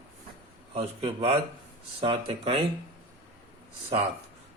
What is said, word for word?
और उसके बाद सात इकाई सात,